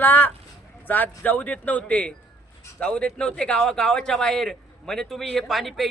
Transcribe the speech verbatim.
जात जाऊ देत नव्हते जाऊ देत नव्हते गावा गावाच्या बाहेर म्हणे तुम्ही हे पाणी पे